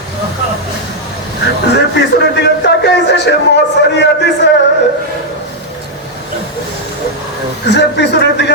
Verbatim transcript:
যে পিছনের দিকে তাকাইছে সে মদ ছাড়িয়া দিছে, যে পিছনের দিকে